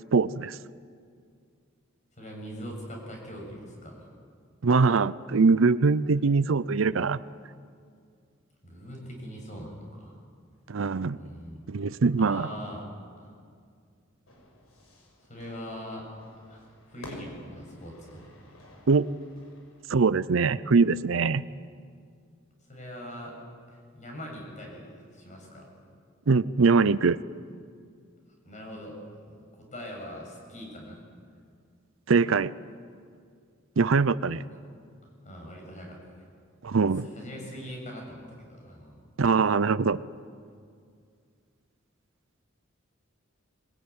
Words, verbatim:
スポーツです。それは水を使った競技ですか？まあ、部分的にそうと言えるかな。部分的にそうなのか。うん。ですね。まあ。それは、冬に行うスポーツ？お、そうですね。冬ですね。それは、山に行ったりしますか？うん、山に行く。なるほど。答えはスキーかな。正解。いや、早かったね。ああ、割と早かったね。うん。初め水泳かなと思ったけど、あの、ああ、なるほど。